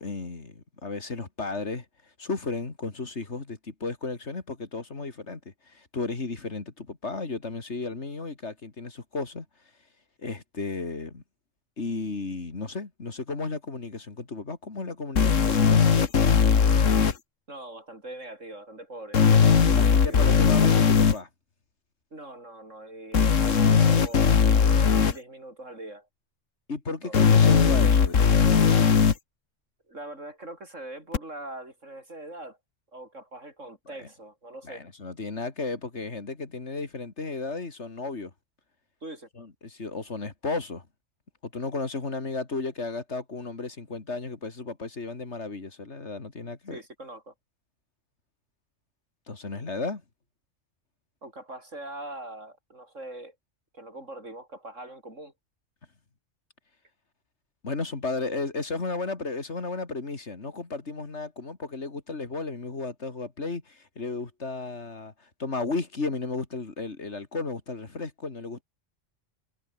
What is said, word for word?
eh, a veces los padres sufren con sus hijos de tipo de desconexiones porque todos somos diferentes. Tú eres diferente a tu papá, yo también soy al mío y cada quien tiene sus cosas. Este, y no sé, no sé cómo es la comunicación con tu papá, cómo es la comunicación con tu papá. No, bastante negativa, bastante pobre. ¿Qué parece con tu papá? No, no, no, y diez minutos al día. ¿Y por qué crees que se debe a eso? La verdad es que creo que se debe por la diferencia de edad, o capaz el contexto, bueno, no lo sé. Bueno, eso no tiene nada que ver porque hay gente que tiene diferentes edades y son novios. ¿Tú dices? Son, o son esposos. O tú no conoces una amiga tuya que haya estado con un hombre de cincuenta años que puede ser su papá y se llevan de maravilla. Eso es la edad, no tiene nada que ver. Sí, sí conozco. Entonces no es la edad. O capaz sea, no sé, que no compartimos capaz algo en común. Bueno, son padres, es- eso es una buena pre- eso es una buena premisa. No compartimos nada común porque a él le gusta el béisbol, a mí me gusta jugar play, a él le gusta tomar whisky, a mí no me gusta el, el- el alcohol, me gusta el refresco, a él no le gusta